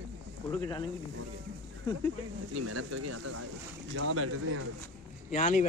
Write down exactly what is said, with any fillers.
Photo खिंचाने की इतनी मेहनत करके यहाँ तक आए। यहाँ बैठे थे यहाँ यहाँ नहीं